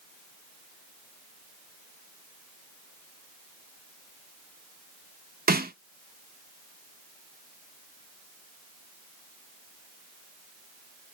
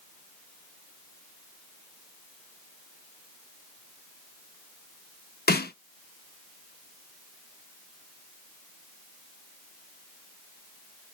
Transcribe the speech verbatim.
(no speech)